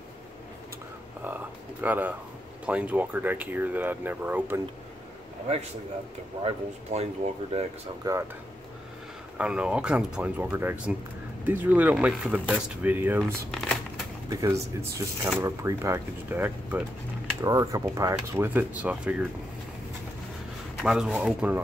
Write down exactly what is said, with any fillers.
Uh, got a Planeswalker deck here that I'd never opened. I've actually got the Rivals Planeswalker decks. I've got, I don't know, all kinds of Planeswalker decks, and these really don't make for the best videos because it's just kind of a pre-packaged deck, but there are a couple packs with it, so I figured might as well open it up.